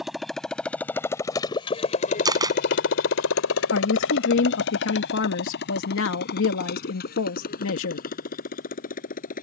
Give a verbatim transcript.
Our youthful dream of becoming farmers was now realized in full measure.